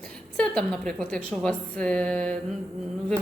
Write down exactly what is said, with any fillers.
Це там, наприклад, якщо у вас ви